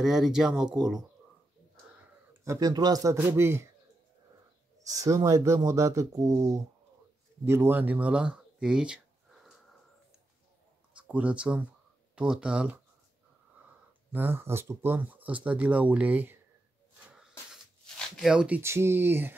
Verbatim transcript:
Are geamul acolo. Dar pentru asta trebuie să mai dăm o dată cu diluan din ăla de aici. Curățăm total. Da? Astupăm ăsta de la ulei. Ia uite ce